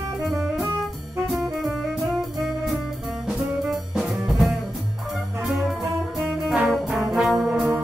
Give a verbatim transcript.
(no speech)